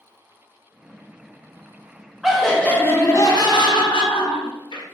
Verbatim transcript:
(no speech)